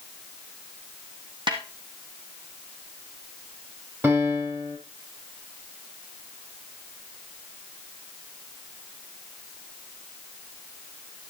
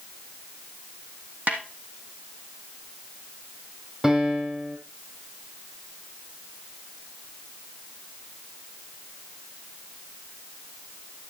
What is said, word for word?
(no speech)